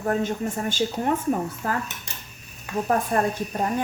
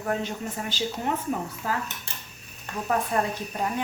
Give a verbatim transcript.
Agora a gente vai começar a mexer com as mãos, tá? Vou passar ela aqui pra minha